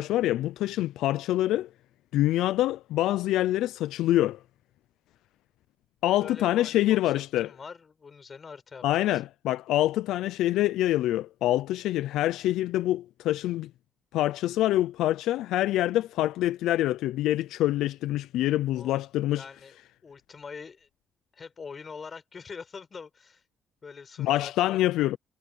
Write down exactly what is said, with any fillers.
var ya, bu taşın parçaları dünyada bazı yerlere saçılıyor. altı tane şehir var işte. Var. Bunun üzerine harita yapacağız. Aynen. Bak altı tane şehre yayılıyor. altı şehir. Her şehirde bu taşın bir parçası var ve bu parça her yerde farklı etkiler yaratıyor. Bir yeri çölleştirmiş, bir yeri buzlaştırmış. Yani Ultima'yı hep oyun olarak görüyordum da böyle Baştan yapıyorum.